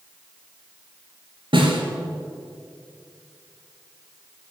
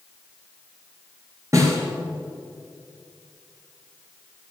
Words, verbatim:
(no speech)